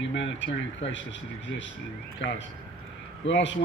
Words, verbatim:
the humanitarian crisis that exists in Gaza. We also